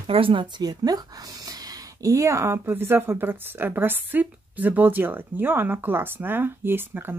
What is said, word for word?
разноцветных. И, повязав образцы, забалдела от нее. Она классная. Есть на канале.